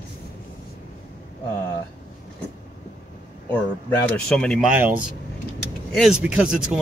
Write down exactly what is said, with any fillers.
uh, or rather so many miles, is because it's going